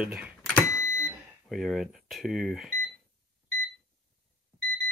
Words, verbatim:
We are at two